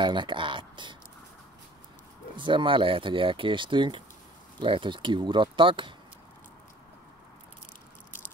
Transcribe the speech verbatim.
elnek át. Ezzel már lehet, hogy elkéstünk, lehet, hogy kiugrottak.